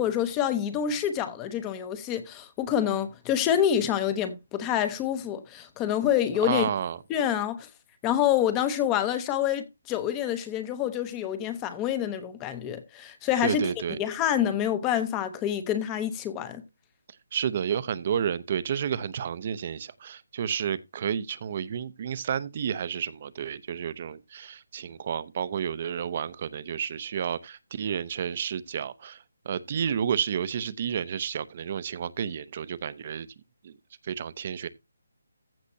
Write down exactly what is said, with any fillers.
或者说需要移动视角的这种游戏，我可能就生理上有点不太舒服，可能会有点啊，倦啊。然后我当时玩了稍微久一点的时间之后，就是有一点反胃的那种感觉，所以还对是挺遗对对。憾的，没有办法可以跟他一起玩。是的，有很多人，对，这是个很常见现象，就是可以称为晕晕三 D 还是什么，对，就是有这种情况。包括有的人玩可能就是需要第一人称视角，呃，第一如果是游戏是第一人称视角，可能这种情况更严重，就感觉非常天旋。